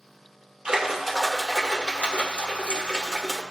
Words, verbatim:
(no speech)